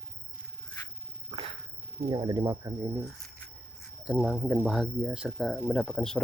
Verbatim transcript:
yang ada di makam ini tenang dan bahagia serta mendapatkan surga.